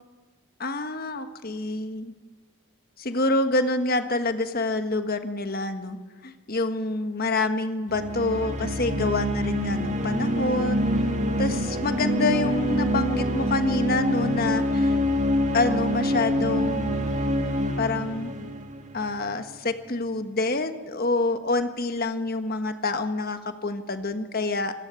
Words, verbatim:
Ah, okey. Siguro gano'n nga talaga sa lugar nila 'no, yung maraming bato kasi gawa na rin nga ng panahon. Tas maganda yung nabanggit mo kanina 'no na ano masyadong parang, ah, secluded o onti lang yung mga taong nakakapunta dun kaya